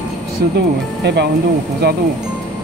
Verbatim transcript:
湿度、黑板温度、浮躁度。